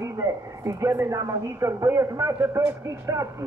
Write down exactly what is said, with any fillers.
i wiemy na monitor, bo jest masę polskich stacji.